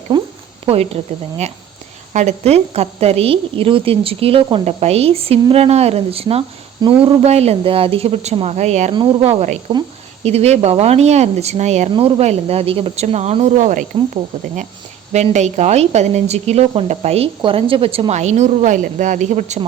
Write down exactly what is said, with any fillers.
போயிட்டுருக்குதுங்க. அடுத்து கத்தரி இருபத்தி அஞ்சு கிலோ கொண்ட பை சிம்ரனாக இருந்துச்சுன்னா நூறுரூபாயிலேருந்து அதிகபட்சமாக இரநூறுபா வரைக்கும், இதுவே பவானியாக இருந்துச்சுன்னா இரநூறுபாயிலேருந்து அதிகபட்சம் நானூறுரூவா வரைக்கும் போகுதுங்க. வெண்டைக்காய் பதினஞ்சு கிலோ கொண்ட பை குறைஞ்சபட்சம் ஐநூறுரூவாயிலேருந்து அதிகபட்சமாக